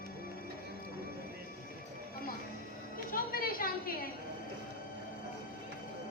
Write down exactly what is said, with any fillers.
अम्मा सब परेशान थे हैं